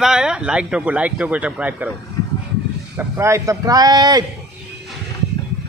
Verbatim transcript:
आया like ठोको like ठोको subscribe करो subscribe subscribe